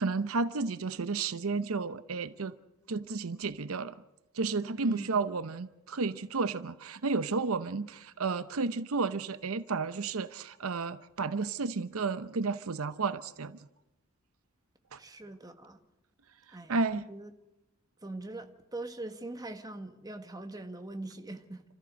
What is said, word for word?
可能它自己就随着时间就哎就就自行解决掉了。就是它并不需要嗯我们特意去做什么，那有时候我们呃特意去做，就是哎反而就是呃把那个事情更更加复杂化了，是这样子。是的，哎呀，我哎，觉得，总之了，都是心态上要调整的问题。